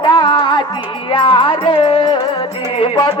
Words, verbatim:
दादिया रे जीवन